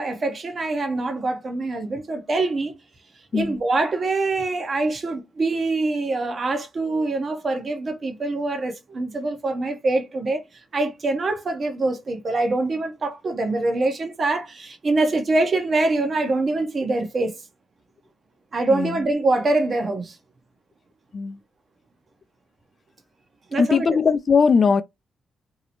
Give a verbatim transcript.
affection I have not got from my husband. So tell me, in what way I should be uh, asked to, you know, forgive the people who are responsible for my fate today? I cannot forgive those people. I don't even talk to them. The relations are in a situation where, you know, I don't even see their face. I don't even drink water in their house. And That's how it people is. become so naughty